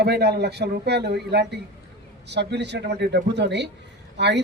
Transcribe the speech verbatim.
యాభై నాలుగు లక్షల రూపాయలు ఇలాంటి సభ్యులు ఇచ్చినటువంటి డబ్బుతోని